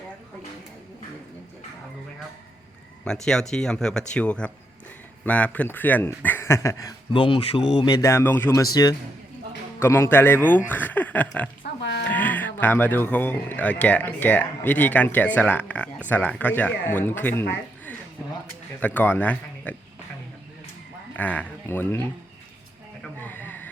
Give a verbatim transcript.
มาเที่ยวที่อำเภอปะทิวครับมาเพื่อนๆ Bonjour mesdames bonjour monsieur comment allez-vous พามาดูเขาแกะแกะวิธีการแกะสละสละเขาจะหมุนขึ้นแต่ก่อนนะอ่าหมุน